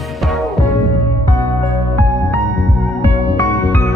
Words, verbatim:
(no speech)